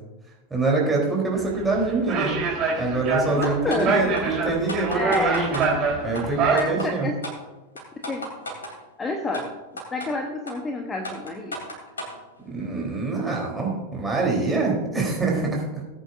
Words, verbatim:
Eu não era quieto porque você cuidava de mim, né? Agora eu sozinho não tem ninguém, não tem ninguém pra cuidar de mim. Aí eu tenho que ficar quietinho. Olha só, naquela época você não tem um caso com a Maria? Não, Maria?